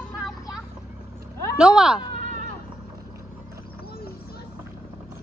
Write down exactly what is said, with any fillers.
Noah.